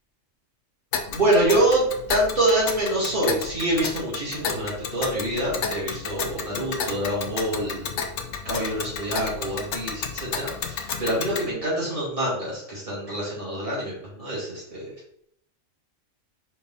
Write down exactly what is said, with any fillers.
Bueno, yo tanto de anime no soy. Sí he visto muchísimo durante toda mi vida. He visto Naruto, Dragon Ball, Caballero del Zodiaco, One Piece, etcétera. Pero a mí lo que me encanta son los mangas que están relacionados al anime, pues, ¿no? Es este